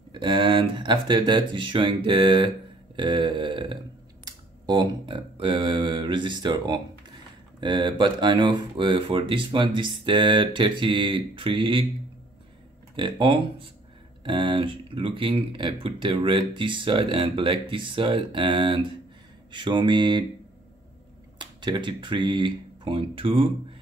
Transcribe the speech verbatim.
and after that is showing the uh, ohm uh, resistor ohm. Uh, but I know uh, for this one, this is the thirty-three uh, ohms. And looking, I put the red this side and black this side, and show me thirty-three point two,